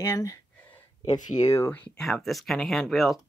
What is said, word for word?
in. If you have this kind of hand wheel,